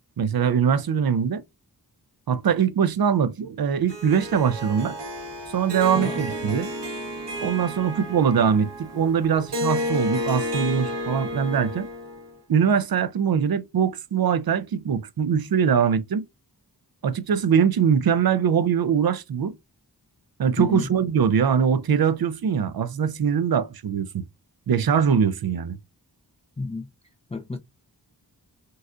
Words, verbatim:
Mesela üniversite döneminde hatta ilk başını anlatayım. Ee, ilk güreşle başladım ben. Sonra devam etmedik böyle. Ondan sonra futbola devam ettik. Onda biraz işte hasta olduk, hasta olduk falan filan derken. Üniversite hayatım boyunca da hep boks, muay thai, kickboks. Bu üçlüyle devam ettim. Açıkçası benim için mükemmel bir hobi ve uğraştı bu. Yani Hı çok hı. hoşuma gidiyordu ya. Hani o teri atıyorsun ya. Aslında sinirini de atmış oluyorsun. Deşarj oluyorsun yani. Hı hı. Bak,